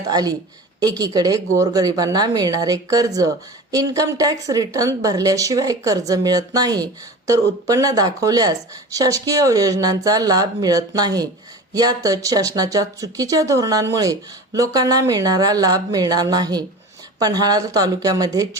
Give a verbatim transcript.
आली. एकीकडे गोरगरिबांना मिळणारे कर्ज, इन्कम टॅक्स रिटर्न भरल्याशिवाय कर्ज मिळत नाही, तर उत्पन्न दाखवल्यास शासकीय योजनांचा लाभ मिळत नाही. यातच शासनाच्या चुकीच्या धोरणांमुळे लोकांना मिळणारा लाभ मिळणार नाही. पन्हाळा तालुक्यामध्ये